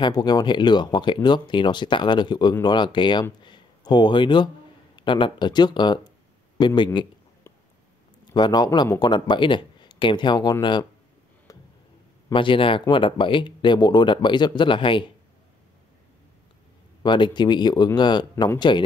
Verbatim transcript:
hai Pokemon hệ lửa hoặc hệ nước thì nó sẽ tạo ra được hiệu ứng đó là cái um, hồ hơi nước đang đặt ở trước uh, bên mình ấy. Và nó cũng là một con đặt bẫy này, kèm theo con uh, Magearna cũng là đặt bẫy. Đây là bộ đôi đặt bẫy rất rất là hay. Và địch thì bị hiệu ứng uh, nóng chảy